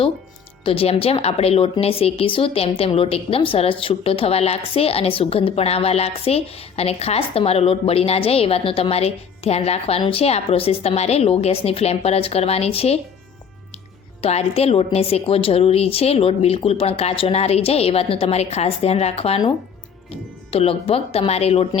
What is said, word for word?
તો જેમ જેમ આપણે લોટને શેકીશું તેમ તેમ લોટ એકદમ સરસ છૂટો થવા લાગશે અને સુગંધ પણ આવવા લાગશે. અને ખાસ તમારો લોટ બળી ના જાય એ વાતનું તમારે ધ્યાન રાખવાનું છે. આ પ્રોસેસ તમારે લો ગેસની ફ્લેમ પર જ કરવાની છે. તો આ રીતે લોટને શેકવો જરૂરી છે. લોટ બિલકુલ પણ કાચો ના રહી જાય એ વાતનું તમારે ખાસ ધ્યાન રાખવાનું. તો લગભગ તમારે લોટને